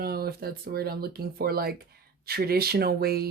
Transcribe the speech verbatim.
I don't know if that's the word I'm looking for, like traditional way